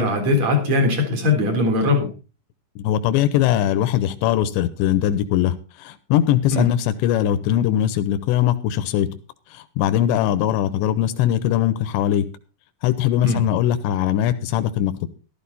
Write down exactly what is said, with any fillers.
عديت قعدت يعني بشكل سلبي قبل ما أجرّبه. هو طبيعي كده الواحد يحتار وسط الترندات دي كلها. ممكن تسأل إمم. نفسك كده لو الترند مناسب لقيمك وشخصيتك، وبعدين بقى دور على تجارب ناس تانية كده ممكن حواليك. هل تحب مثلا إمم. أقول لك على علامات تساعدك إنك